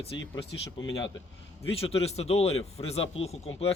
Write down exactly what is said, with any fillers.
Це їх простіше поміняти. дві тисячі чотириста доларів, фреза плуг у комплект.